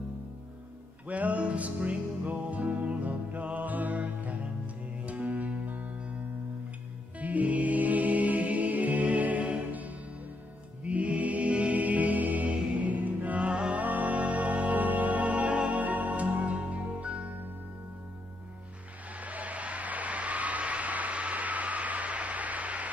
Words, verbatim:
Wellspring gold of dark and day. Hear, thee now.